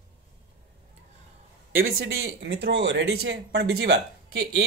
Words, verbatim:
ABCD મિત્રો ready છે, પણ બીજી વાત કે એ